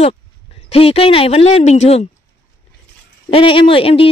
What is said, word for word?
được thì cây này vẫn lên bình thường. Đây này em ơi, em đi